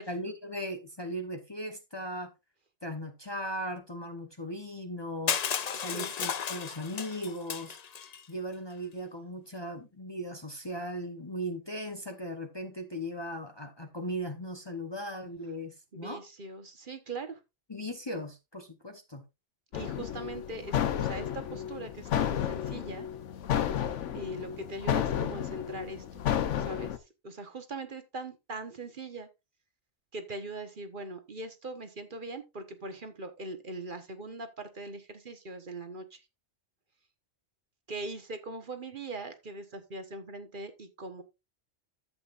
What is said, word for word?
Salir de salir de fiesta, trasnochar, tomar mucho vino, salir con con los amigos, llevar una vida con mucha vida social muy intensa, que de repente te lleva a a comidas no saludables, ¿no? Vicios, sí, claro. Y vicios, por supuesto. Y justamente, es o sea, esta postura que es tan sencilla, eh, lo que te ayuda es como a centrar esto, ¿sabes? O sea, justamente es tan, tan sencilla que te ayuda a decir, bueno, ¿y esto me siento bien? Porque, por ejemplo, el el la segunda parte del ejercicio es en la noche. ¿Qué hice? ¿Cómo fue mi día? ¿Qué desafíos enfrenté? Y cómo